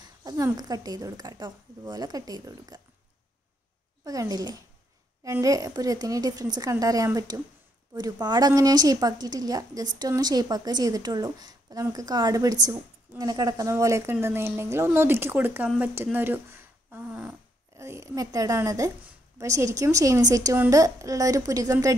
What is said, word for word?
അത് നമുക്ക് കട്ട് ചെയ്ത് കൊടുക്കാം കേട്ടോ. ഇതുപോലെ കട്ട് ചെയ്ത് കൊടുക്കുക. അപ്പോൾ കണ്ടില്ലേ, രണ്ട് പുരത്തിന് ഡിഫറൻസ് കണ്ടറിയാൻ പറ്റും. ഒരുപാട് അങ്ങനെ ഞാൻ ഷേപ്പാക്കിയിട്ടില്ല, ജസ്റ്റ് ഒന്ന് ഷേപ്പാക്കുക ചെയ്തിട്ടുള്ളൂ. അപ്പോൾ നമുക്ക് കാട് പിടിച്ച് ഇങ്ങനെ കിടക്കുന്ന പോലെയൊക്കെ ഉണ്ടെന്നുണ്ടെങ്കിൽ ഒന്ന് ഒതുക്കി കൊടുക്കാൻ പറ്റുന്ന ഒരു മെത്തേഡാണിത്. അപ്പോൾ ശരിക്കും ഷെയിമിംഗ് സെറ്റ് കൊണ്ട് ഉള്ള ഒരു പുരികം ത്രെഡ്